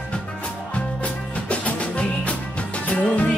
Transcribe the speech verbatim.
Jolene, Jolene.